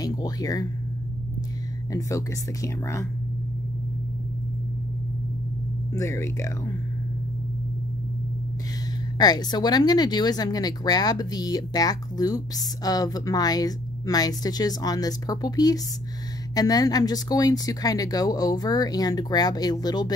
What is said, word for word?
angle here and focus the camera. There we go. All right, so what I'm gonna do is I'm gonna grab the back loops of my, my stitches on this purple piece, and then I'm just going to kind of go over and grab a little bit